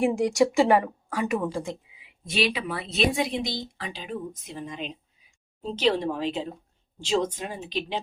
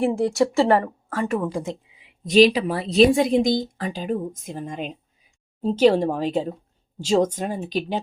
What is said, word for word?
జరిగింది చెప్తున్నాను అంటూ ఉంటుంది. ఏంటమ్మా ఏం జరిగింది అంటాడు శివనారాయణ. ఇంకే ఉంది మావయ్య గారు, జ్యోత్స్న నన్ను కిడ్నాప్